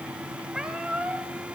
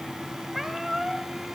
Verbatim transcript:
(no speech)